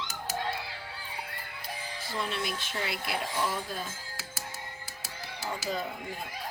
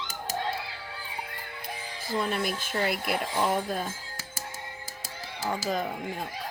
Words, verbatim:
Just want to make sure I get all the all the milk.